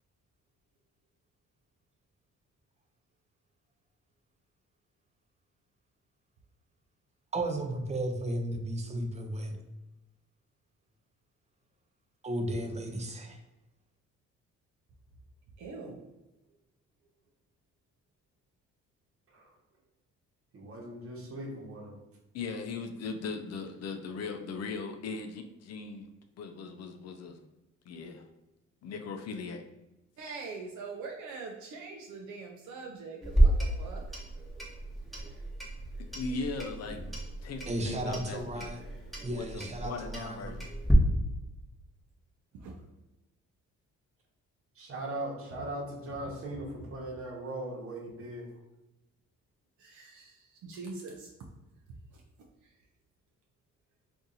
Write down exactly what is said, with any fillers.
I wasn't prepared for him to be sleeping with old dead ladies. Yeah, he was the the the the, the real the real Ed Gein was was was was a yeah necrophiliac. Hey, so we're gonna change the damn subject, cause what the fuck? Yeah, like take Hey, take shout out to Ryan. Yeah, What the shout out water to down, Ryan. Shout out, shout out to John Cena for playing that role the way he did. Jesus.